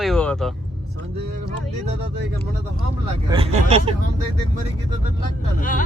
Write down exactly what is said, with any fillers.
એવો હતો સંજય હમ દીધા હતા તો એ કે મને તો હમ લાગે હમ દઈ દઈને મરી ગઈ તો તને લાગતા નથી